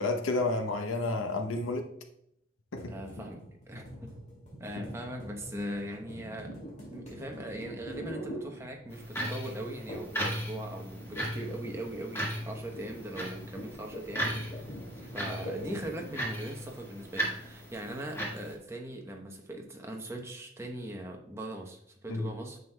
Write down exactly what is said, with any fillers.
فئات كده معينة عاملين مولد. آه، فاهمك. آه، فاهمك، بس آه، يعني آه، فاهم يعني غالبا انت بتروح هناك مش بتطول قوي، يعني او اسبوع او بالكتير قوي قوي قوي عشرة ايام، ده لو كملت عشرة ايام. فدي خلي بالك من غير السفر بالنسبه لي. يعني انا آه، تاني لما سافرت، انا مسافرتش تاني آه، بره مصر، سافرت جوه مم. مصر.